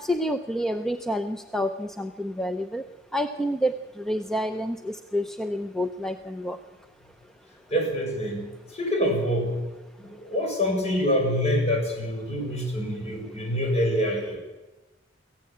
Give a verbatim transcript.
Absolutely, every challenge taught me something valuable. I think that resilience is crucial in both life and work. Definitely. Speaking of work, what's something you have learned that you do wish to knew, you, you knew earlier in?